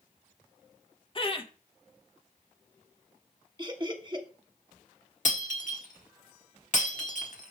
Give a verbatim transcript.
(no speech)